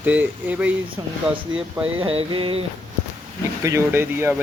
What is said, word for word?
ਤੇ ਇਹ ਬਈ ਤੁਹਾਨੂੰ ਦੱਸ ਦਈਏ ਪਏ ਹੈਗੇ ਇੱਕ ਜੋੜੇ ਦੀ ਆ